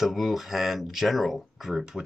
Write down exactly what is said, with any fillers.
the Wuhan General Group, which